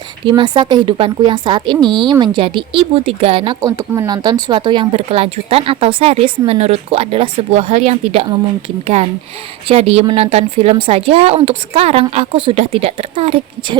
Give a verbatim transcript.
Di masa kehidupanku yang saat ini, menjadi ibu tiga anak untuk menonton suatu yang berkelanjutan atau series menurutku adalah sebuah hal yang tidak memungkinkan. Jadi menonton film saja untuk sekarang aku sudah tidak tertarik. Jadi